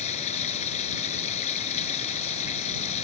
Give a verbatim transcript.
(no speech)